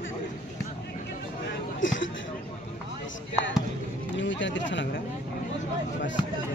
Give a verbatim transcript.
New इतना तिरछा लग रहा है बस।